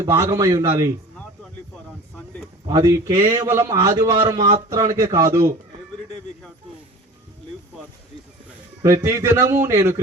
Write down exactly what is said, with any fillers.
భాగమై ఉండాలి. అది కేవలం ఆదివారం మాత్రానికే కాదు, ప్రతి దినము నేను